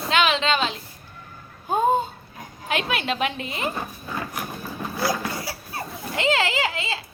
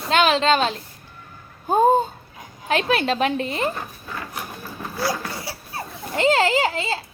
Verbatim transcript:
రావాలి రావాలి. ఓ అయిపోయిందా బండి? అయ్యా అయ్యా అయ్యా